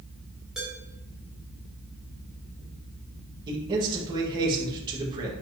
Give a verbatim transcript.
He instantly hastened to the pit.